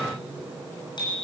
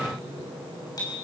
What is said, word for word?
(no speech)